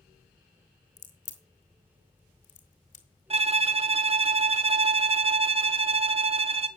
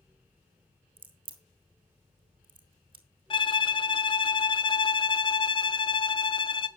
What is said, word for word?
(no speech)